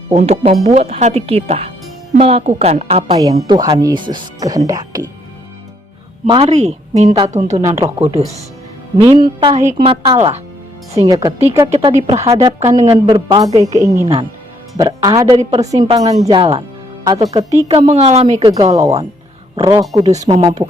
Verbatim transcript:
untuk membuat hati kita melakukan apa yang Tuhan Yesus kehendaki. Mari minta tuntunan Roh Kudus, minta hikmat Allah, sehingga ketika kita diperhadapkan dengan berbagai keinginan, berada di persimpangan jalan, atau ketika mengalami kegalauan, Roh Kudus memampukan